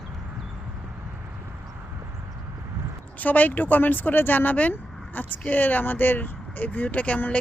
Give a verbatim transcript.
সবাই একটু কমেন্টস করে জানাবেন আজকের আমাদের এই ভিউটা কেমন লেগেছে।